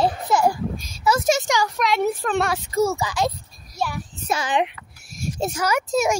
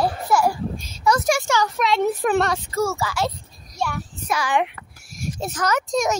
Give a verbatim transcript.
So that was just our friends from our school, guys. Yeah. So it's hard to like